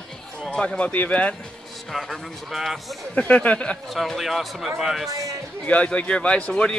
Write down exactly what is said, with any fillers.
Cool. Talking about the event. Scott Herman's the best. Totally awesome advice. You guys like your advice? So what do you